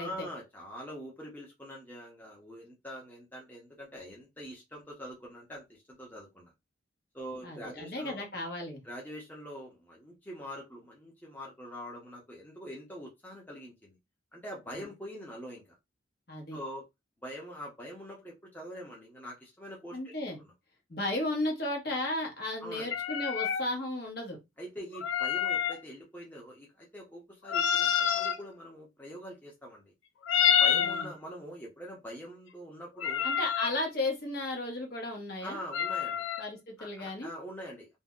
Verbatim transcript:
ఆ! అయితే. చాలా ఊపిరి పీల్చుకున్నాను నిజంగా. ఉ ఎంత ఎంత అంటే ఎందుకంటే ఎంత ఇష్టంతో చదువుకున్నానంటే అంత ఇష్టంతో చదువుకున్నా. సో, అదే. అదే గ్రాడ్యుయేషన్‌లో గదా! కావాలి. గ్రాడ్యుయేషన్‌లో మంచి మార్కులు, మంచి మార్కులు రావడం నాకు ఎందుకో ఎంతో ఉత్సాహాన్ని కలిగించింది. అంటే ఆ భయం అది. పోయింది నాలో ఇంక. అది. సో, భయం ఆ భయం ఉన్నప్పుడు ఎప్పుడు చదవలేమండి. ఇంక నాకిష్టమైన కోర్స్ అంతే. ఎంచుకున్నా. భయం ఉన్న చోట అది అవునండి. నేర్చుకునే ఉత్సాహం ఉండదు. అయితే ఈ భయం ఎప్పుడైతే ఎళ్ళిపోయిందో ఇక అయితే ఒక్కొక్కసారి కొన్ని భయాలు కూడా మనము ప్రయోగాలు చేస్తామండి. భయమున్న ఆ! మనము ఎప్పుడైనా భయంతో ఉన్నప్పుడు అంటే అలా చేసిన రోజులు కూడా ఆ! ఉన్నాయా? ఉన్నాయండి. ఆ! పరిస్థితులు ఆ! గాని? ఆ! ఉన్నాయండి.